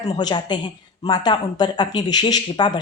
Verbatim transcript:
हो जाते हैं। माता उन पर अपनी विशेष कृपा